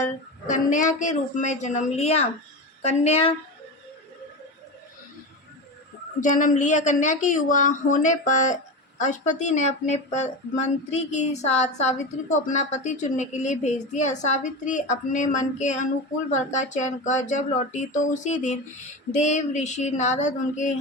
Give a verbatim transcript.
कन्या के रूप में जन्म लिया। कन्या जन्म लिया कन्या के युवा होने पर अश्वपति ने अपने मंत्री के साथ सावित्री को अपना पति चुनने के लिए भेज दिया। सावित्री अपने मन के अनुकूल वर का चयन कर जब लौटी तो उसी दिन देव ऋषि नारद उनके